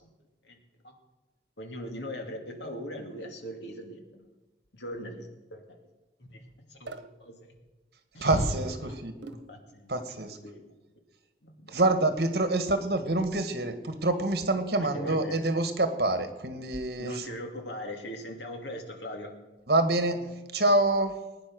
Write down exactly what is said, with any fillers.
no? Ognuno di noi avrebbe paura, lui ha sorriso e ha detto giornalista, giornalista. Sono cose pazzesco, figlio. Pazzesco. Pazzesco. Guarda Pietro, è stato davvero un piacere. Purtroppo mi stanno chiamando e devo scappare, quindi non ti preoccupare, ci risentiamo presto, Flavio. Va bene, ciao.